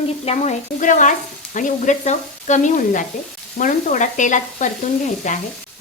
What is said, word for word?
घेतल्यामुळे उग्र वास आणि उग्र चव कमी होऊन जाते, म्हणून थोडा तेलात परतून घ्यायचा आहे.